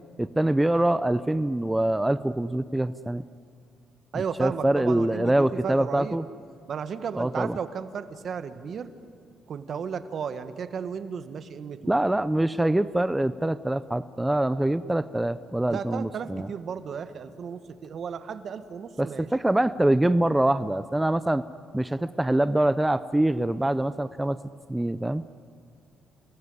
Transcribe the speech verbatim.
التاني بيقرا ألفين و1500 ميجا في الثانيه. ايوه شايف فاهمك فرق طبعا، القرايه والكتابه بتاعته. ما انا عشان كده اه انت عارف طبعا. لو كان فرق سعر كبير كنت هقول لك اه يعني كده كده الويندوز ماشي ام اتنين. لا لا مش هيجيب فرق تلات آلاف حتى، لا مش هيجيب تلات آلاف ولا لا ألفين ونص. تلات آلاف كتير برضه يا اخي، ألفين ونص كتير. هو لو حد ألف ونص بس ماشي. الفكره بقى انت بتجيب مره واحده، اصل انا مثلا مش هتفتح اللاب ده ولا تلعب فيه غير بعد مثلا خمس ست سنين، فاهم؟